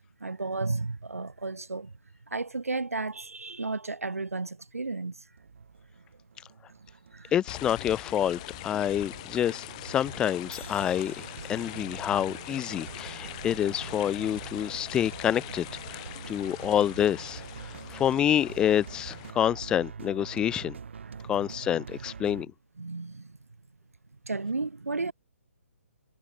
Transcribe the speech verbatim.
my boss uh, also. I forget that's not everyone's experience. It's not your fault. I just sometimes I envy how easy it is for you to stay connected to all this. For me, it's constant negotiation, constant explaining. Tell me, what do you